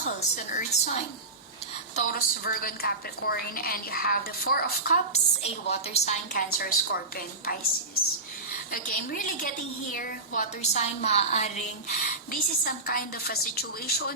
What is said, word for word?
an earth sign. Taurus, Virgo, and Capricorn, and you have the Four of Cups, a water sign, Cancer, Scorpio, and Pisces. Okay, I'm really getting here, water sign, maaaring this is some kind of a situation